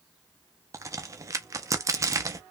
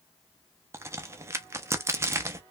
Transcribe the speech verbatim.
(no speech)